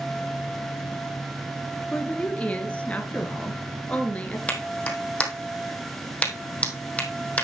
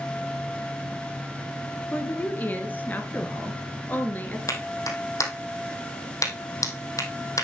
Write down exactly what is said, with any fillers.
For the root is, after all, only a